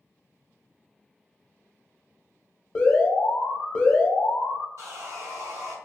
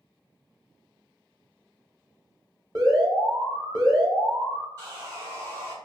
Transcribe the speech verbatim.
(no speech)